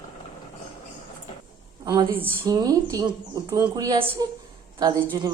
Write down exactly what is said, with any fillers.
আমাদের ঝিমি টুনকুড়ি আছে, তাদের জন্য